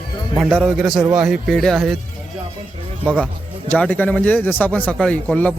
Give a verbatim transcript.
भंडारा वगैरे सर्व आहे, पेढे आहेत बघा. ज्या ठिकाणी म्हणजे जसं आपण सकाळी कोल्हापूर